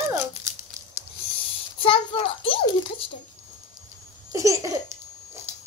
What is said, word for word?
Hello. Time for... Ew, you touched it.